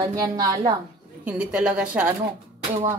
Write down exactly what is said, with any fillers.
Ganyan nga lang. Hindi talaga siya ano. Ewan.